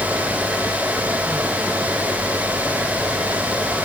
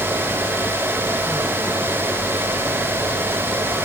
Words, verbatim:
(no speech)